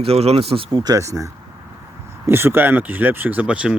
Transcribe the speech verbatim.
Założone są współczesne. Nie szukałem jakichś lepszych, zobaczymy.